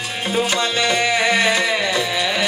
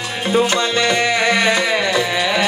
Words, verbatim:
डुमले